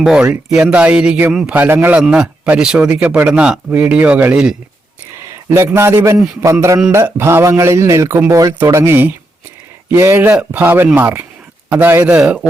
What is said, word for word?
പ്പോൾ എന്തായിരിക്കും ഫലങ്ങളെന്ന് പരിശോധിക്കപ്പെടുന്ന വീഡിയോകളിൽ ലഗ്നാധിപൻ പന്ത്രണ്ട് ഭാവങ്ങളിൽ നിൽക്കുമ്പോൾ തുടങ്ങി ഏഴ് ഭാവന്മാർ, അതായത്